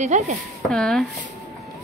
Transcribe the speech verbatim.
Itu aja? Nah.